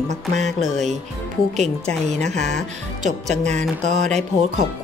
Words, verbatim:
มากๆเลยผู้เก่งใจนะคะจบจากงานก็ได้โพสต์ขอบ